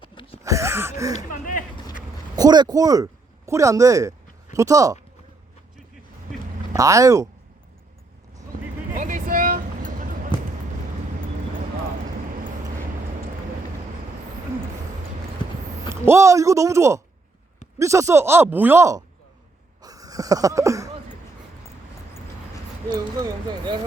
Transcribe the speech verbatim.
콜해 콜. 콜이 안 돼. 좋다. 아유. 어디 있어요? 와 이거 너무 좋아. 미쳤어. 아 뭐야? 예, 영상 영상 내가